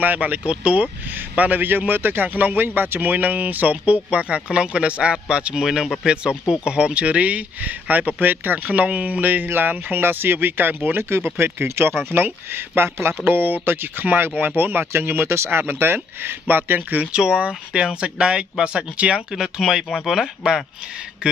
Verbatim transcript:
này bà lấy cột túa bà này bây giờ mới tới hàng nông vĩnh bà chỉ mùi năng xóm puk và hàng nông còn sát bà chỉ mùi năngประเภทxóm puk của hòm cherry hayประเภทhàng nông này lan Honda xê vê cài bốnนี่คือประเภทกึ่งจอhàng nông bàพลัดโดตัวจิขมายประมาณพ้นbàจังยังmới tới sátมันเต้นbàเตียงกึ่งจอเตียงสายได้bàสายเชียงคือในทำไมประมาณพ้นนะbà